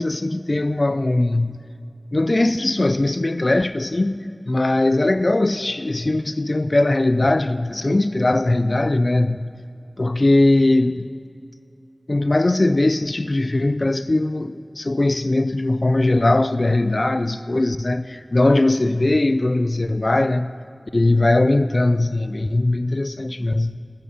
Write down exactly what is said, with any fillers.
assim que tem alguma... Um... Não tem restrições, também sou bem eclético, assim, mas é legal esses, esses filmes que tem um pé na realidade, que são inspirados na realidade, né? Porque quanto mais você vê esse tipo de filme, parece que o seu conhecimento de uma forma geral sobre a realidade, as coisas, né? De onde você veio, para onde você vai, né? Ele vai aumentando, assim, é bem, bem interessante mesmo.